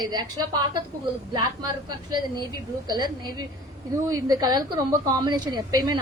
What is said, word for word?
இது ஆக்சுவலா பாக்கிறதுக்கு உங்களுக்கு பிளாக் மாதிரி இருக்கும். ஆக்சுவலா இது நேவி ப்ளூ கலர். நேவி இதுவும் இந்த கலருக்கு ரொம்ப காம்பினேஷன் எப்பயுமே